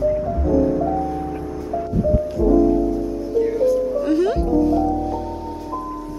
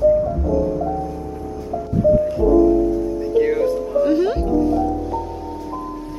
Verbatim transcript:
Thank you so much. Mm-hmm.